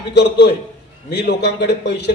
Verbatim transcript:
करतोय मी लोकांकडे पैसे